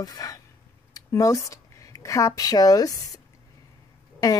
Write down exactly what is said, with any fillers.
most cop shows, and